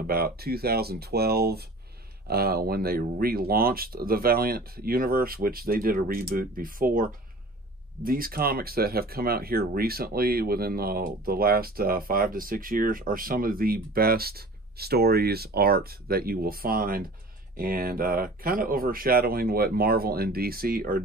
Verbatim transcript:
about two thousand twelve uh, when they relaunched the Valiant universe, which they did a reboot before. These comics that have come out here recently within the, the last uh, five to six years are some of the best stories, art that you will find, and uh, kind of overshadowing what Marvel and D C are